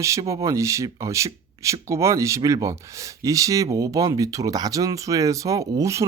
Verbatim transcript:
십오 번, 이십, 어, 십구 번, 이십일 번, 이십오 번 밑으로 낮은 수에서 오수